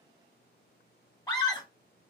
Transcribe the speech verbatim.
(no speech)